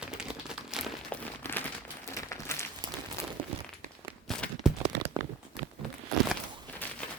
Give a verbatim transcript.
(no speech)